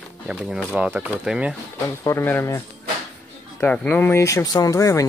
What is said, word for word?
Я бы не назвал это крутыми платформерами. Так, ну мы ищем Soundwave.